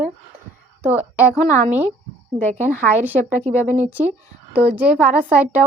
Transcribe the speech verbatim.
তো এখন আমি দেখেন হাইয়ের শেপটা কিভাবে নিচ্ছি। তো যে ফারার সাইডটা